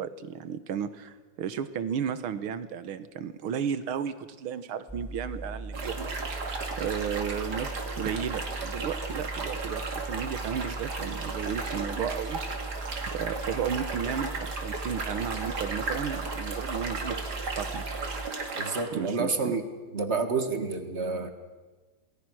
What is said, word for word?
دلوقتي يعني كانوا شوف كان مين مثلا بيعمل اعلان، كان قليل قوي كنت تلاقي مش عارف مين بيعمل اعلان لكده آه ناس قليله. دلوقتي لا، دلوقتي بقى السوشيال ميديا كمان بالذات يعني زودت في الموضوع قوي، فبقوا ممكن نعمل خمسين اعلان على المنتج مثلا من غير ما نشوف طبعا بالظبط، مش لان اصلا ده بقى جزء من ال